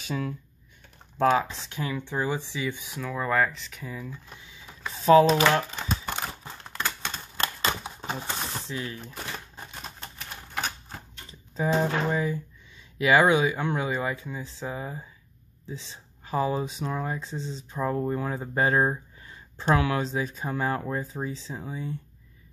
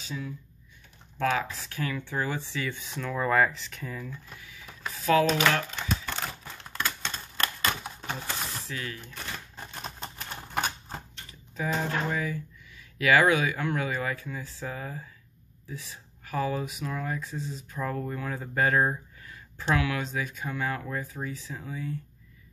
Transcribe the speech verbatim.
box came through. Let's see if Snorlax can follow up. Let's see. Get that out of the way. Yeah, I really, I'm really liking this, uh, this Holo Snorlax. This is probably one of the better promos they've come out with recently.